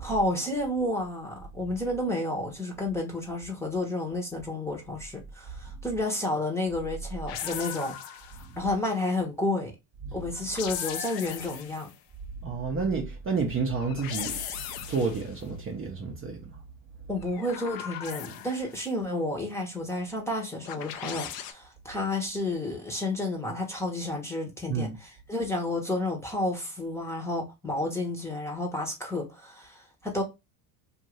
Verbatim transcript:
好羡慕啊！我们这边都没有，就是跟本土超市合作这种类型的中国超市，都是比较小的那个 retail 的那种，然后卖的还很贵。我每次去的时候像冤种一样。哦，那你那你平常自己做点什么甜点什么之类的吗？我不会做甜点，但是是因为我一开始我在上大学的时候，我的朋友他是深圳的嘛，他超级喜欢吃甜点，嗯他就会讲给我做那种泡芙啊，然后毛巾卷，然后巴斯克，他都